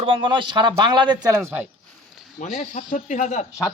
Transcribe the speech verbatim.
উত্তরবঙ্গ নয় সারা বাংলাদেশ চ্যালেঞ্জ ভাই, মানে সাতষট্টি হাজার।